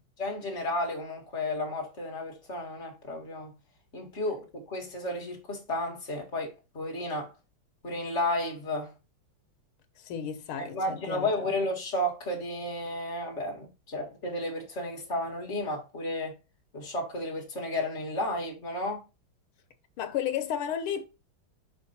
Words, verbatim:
Già in generale comunque la morte di una persona non è proprio... In più, con queste sole circostanze, poi poverina, pure in live, Sì, chissà che c'è immagino poi pure dentro. lo shock di... Vabbè, cioè, sia delle persone che stavano lì, ma pure lo shock delle persone che erano in live, no? Ma quelle che stavano lì